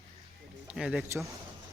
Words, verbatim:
এ দেখছো